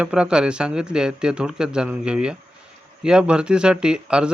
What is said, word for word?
प्रकारे सांगितले आहे ते थोडक्यात जाणून घेऊया। या भरतीसाठी अर्ज